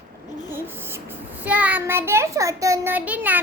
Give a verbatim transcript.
আমাদের ছোট নদীর নাম